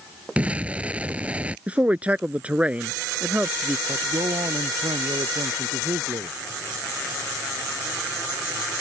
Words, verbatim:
Before we tackle the terrain, it helps to be quick. Go on and turn your attention to Hoosley.